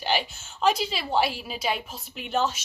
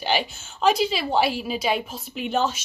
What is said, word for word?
day. I did what I eat in a day possibly last